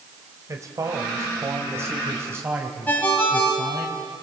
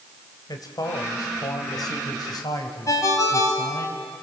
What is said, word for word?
Its followers formed a secret society, the Psi.